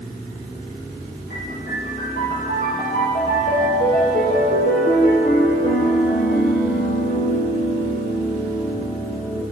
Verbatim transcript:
(no speech)